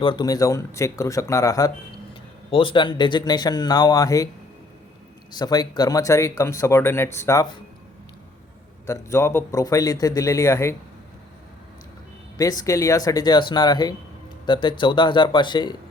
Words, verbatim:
वर तुम्ही जाऊन चेक करू शकणार आहात. पोस्ट अँड डेजिग्नेशन नाव आहे सफाई कर्मचारी कम सबऑर्डिनेट स्टाफ. तर जॉब प्रोफाईल इथे दिलेली आहे. पे स्केल यासाठी जे असणार आहे तर ते चौदा हजार पाचशे